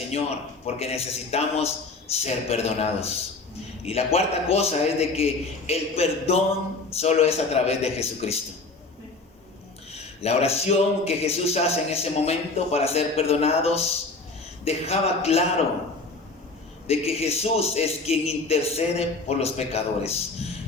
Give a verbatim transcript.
Señor, porque necesitamos ser perdonados. Y la cuarta cosa es de que el perdón solo es a través de Jesucristo. La oración que Jesús hace en ese momento para ser perdonados dejaba claro de que Jesús es quien intercede por los pecadores.